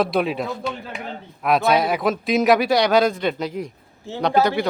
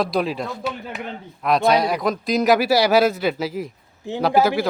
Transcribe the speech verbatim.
চোদ্দ লিটার। আচ্ছা, এখন তিন গাভিতে এভারেজ রেট নাকি না পৃথক পৃথক?